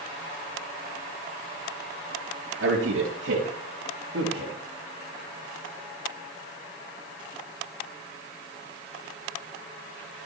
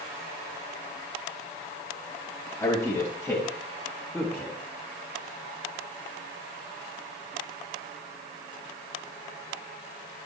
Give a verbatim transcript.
I repeat it, cake. Food cake.